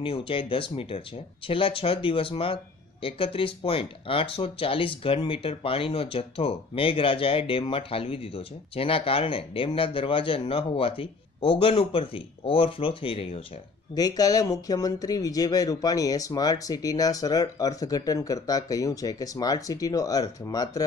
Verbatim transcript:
ની ઊંચાઈ દસ મીટર છે। છેલ્લા છ દિવસમાં એકત્રીસ પોઈન્ટ આઠસો ચાલીસ ઘન મીટર પાણીનો જથ્થો મેઘરાજાએ ડેમમાં ઠાલવી દીધો છે, જેના કારણે ડેમના દરવાજા ન હોવાથી ઓગન ઉપરથી ઓવરફ્લો થઈ રહ્યો છે। ગઈકાલે મુખ્યમંત્રી વિજયભાઈ રૂપાણીએ સ્માર્ટ સિટીના સરળ અર્થઘટન કરતા કહ્યું છે કે સ્માર્ટ સિટીનો અર્થ માત્ર